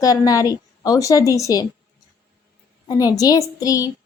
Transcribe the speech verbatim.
કરનારી ઔષધિ છે. અને જે સ્ત્રી